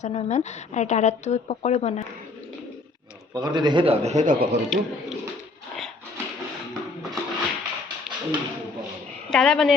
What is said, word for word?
জানো ইমান আৰু দাদাটো পকৰি বনা পকৰি দেখে দাও দেখে দাও পকৰিটো দাদা বনে